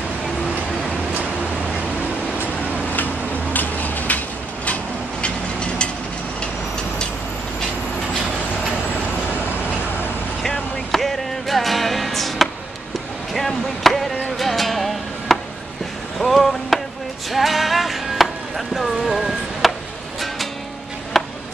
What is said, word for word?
Can we get it right? Can we get it right? Oh, and if we try, I know